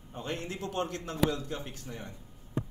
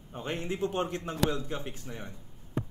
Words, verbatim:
Okay, hindi po porkit nag-weld ka, fix na yon.